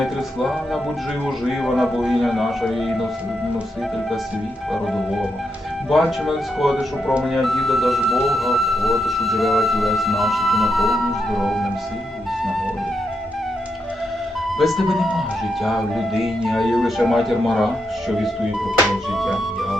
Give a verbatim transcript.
Тресклавна, будь живо-живо, богиня наша і носителька світла родового. Бачимо, як сходиш у променя діда даж Бога, входиш у джерела тілес наших і наповнюєш здоров'ям силу і снагоди. Без тебе нема життя в людині, а є лише матір Мара, що вістує про твоє життя.